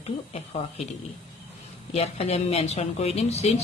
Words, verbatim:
টো এশ আশী ডিগ্ৰী। ইয়াত খালি আমি মেনশ্যন কৰি দিম